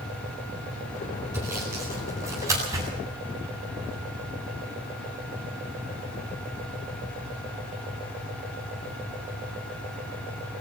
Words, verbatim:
(no speech)